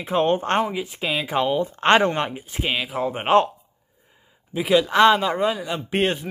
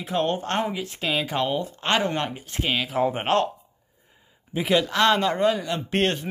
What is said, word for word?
calls. I don't get scam calls. I do not get scam calls at all. Because I'm not running a business.